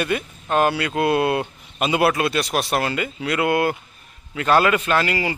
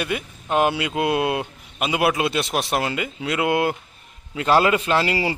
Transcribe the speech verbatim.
ఇది మీకు అందుబాటులోకి తీసుకొస్తామండి. మీరు మీకు ఆల్రెడీ ప్లానింగ్